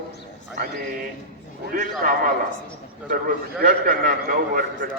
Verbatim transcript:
आणि पुढील कामाला सर्व विद्यार्थ्यांना नऊ वर्ष